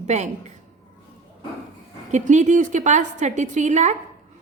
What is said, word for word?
Bank. कितनी थी उसके पास? Thirty three lakh.